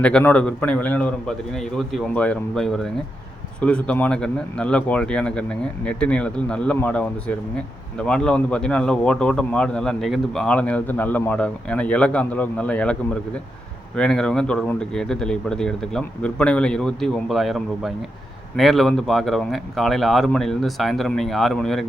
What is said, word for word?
இந்த கண்ணோட விற்பனை விலைநிலவரம் பார்த்திங்கன்னா இருபத்தி ஒம்பதாயிரம் ரூபாய் வருதுங்க. சுழி சுத்தமான கன்று, நல்ல குவாலிட்டியான கன்றுங்க. நெட்டு நீளத்தில் நல்ல மாடாக வந்து சேருங்க. இந்த மாடில் வந்து பார்த்திங்கன்னா நல்லா ஓட்ட ஓட்ட மாடு நல்லா நெகிழ்ந்து ஆழ நீளத்துக்கு நல்ல மாடாகும். ஏன்னா இலக்கம் அந்தளவுக்கு நல்ல இலக்கம் இருக்குது. வேணுங்கிறவங்க தொடர்பு கொண்டு கேட்டு தெளிவுபடுத்தி எடுத்துக்கலாம். விற்பனை விலை இருபத்தி ஒம்பதாயிரம் ரூபாய்ங்க. நேரில் வந்து பார்க்குறவங்க காலையில் ஆறு மணிலேருந்து சாயந்தரம் நீங்கள் ஆறு மணி வரைக்கும்